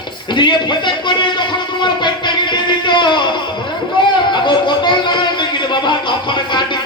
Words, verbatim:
দিয়ে ফেটে করে যখন তোমার পেটটা কেটে দিত আবার কত না দেখিলে বাবা তখন কাটি